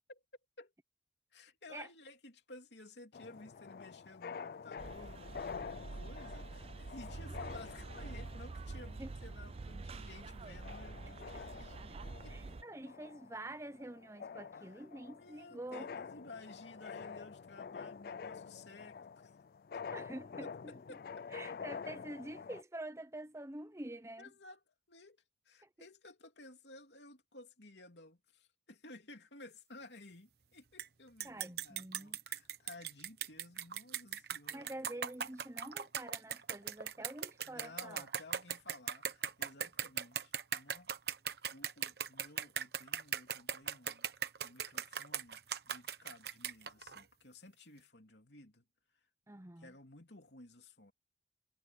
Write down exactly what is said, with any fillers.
Eu É, achei que, tipo assim, você tinha visto ele mexendo no computador, vendo alguma coisa, e tinha falado com a gente, não que tinha visto, você não, porque não tinha gente vendo e a gente tinha assistido. não, ele fez várias reuniões com aquilo e nem se Meu ligou. Deus, imagina a reunião de trabalho, negócio sério. Deve ter sido difícil para outra pessoa não rir, né? Exatamente. É isso que eu tô pensando. Eu não conseguia, não. Eu ia começar a rir. Eu me Tadinho. Tadinho mesmo, nossa senhora. Mas às vezes a gente não repara nas coisas até alguém de fora Não, falar. até alguém falar. Exatamente. Não, o, o meu, eu tenho eu também um, um microfone dedicado de mesa, assim. Porque eu sempre tive fone de ouvido, que Aham. eram muito ruins os fones.